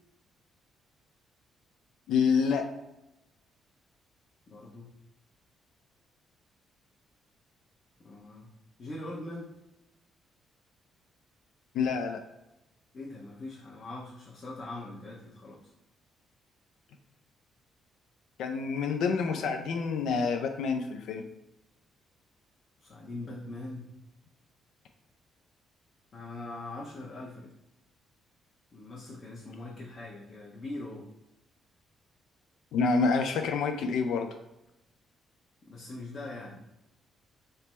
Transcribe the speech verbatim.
ل برضو. اه جيري اولدمان. لا لا. ايه ده؟ مفيش، انا معرفش شخصيات عملت اتقالت خلاص. كان من ضمن مساعدين آه، باتمان في الفيلم. مساعدين باتمان. انا ما اعرفش غير الفريد. الممثل كان اسمه مايكل حاجه كده، كبير هو. انا أنا مش فاكر مايكل ايه برضه. بس مش ده يعني.